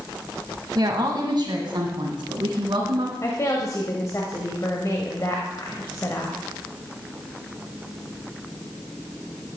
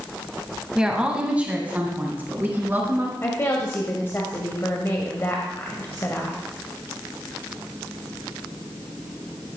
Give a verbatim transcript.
We are all immature at some points, but we can welcome our... I fail to see the necessity for a maid of that kind, said I.